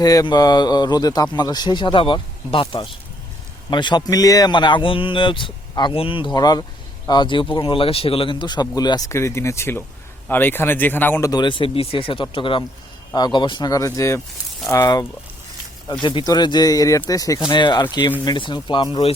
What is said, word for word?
রোদে তাপমাত্রা, সেই সাথে আবার বাতাস, মানে সব মিলিয়ে মানে আগুন আগুন ধরার যে উপকরণগুলো লাগে সেগুলো কিন্তু সবগুলো আজকের এই দিনে ছিল। আর এখানে যেখানে আগুনটা ধরেছে বিসিএস চট্টগ্রাম গবেষণাগারের যে যে ভিতরে যে এরিয়াতে, সেখানে আর কি মেডিসিনাল প্লান্ট রয়েছে।